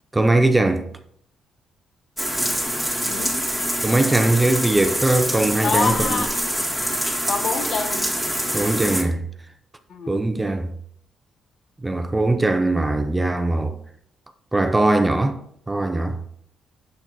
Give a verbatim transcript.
Cậu máy cái chàng, cậu máy chàng chứ bây giờ có còn hai chàng có không? Có bốn chân. Bốn chân nè, Ừ. bốn chân. Nhưng mà có bốn chân mà da màu, còn là to hay nhỏ? To hay nhỏ?